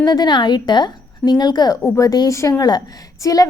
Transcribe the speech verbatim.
ായിട്ട് നിങ്ങൾക്ക് ഉപദേശങ്ങൾ ചില